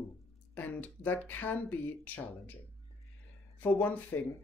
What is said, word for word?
And that can be challenging. For one thing,